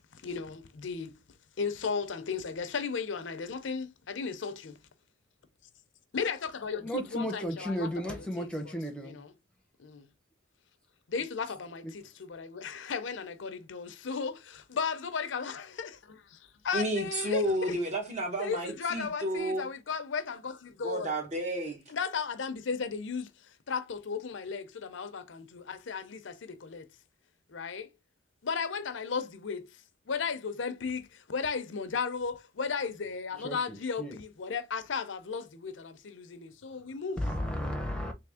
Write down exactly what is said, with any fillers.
you know, the insult and things like that. Especially when you and I, there's nothing, I didn't insult you. Maybe I talked about your teeth. Not too much on Chinedu, not too much on Chinedu. You know, mm. They used to laugh about my teeth too, but I, I went and I got it done. So, but nobody can laugh. Me too. They were laughing about my teeth. Our teeth and we got went and got it done. God, I beg. That's how Adam Bise said they use tractor to open my legs so that my husband can do. I said, at least I see the collect, right? But I went and I lost the weight. Whether it's Ozempic, whether it's Monjaro, whether it's uh, another G L P, whatever. I said I've lost the weight and I'm still losing it. So we move.